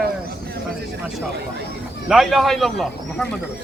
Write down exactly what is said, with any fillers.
Maşallah. La ilahe illallah. Muhammed Resulullah.